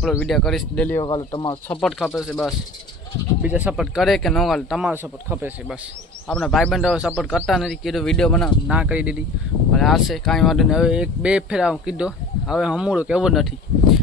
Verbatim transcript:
video કરીશ daily વગાડો તમારો સપોર્ટ ખપે છે બસ બીજા સપોર્ટ કરે કે ન ગાલે તમારો સપોર્ટ ખપે છે બસ આપણા ભાઈબંધો સપોર્ટ કરતા નથી કીધું વિડીયો બનાવ ના કરી દીધી પણ આ છે કાંઈ વાંધો નહીં હવે એક બે ફેરા કીધો હવે હમુડું કેવું નથી